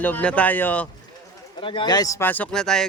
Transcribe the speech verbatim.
Loob na tayo. Guys, pasok na tayo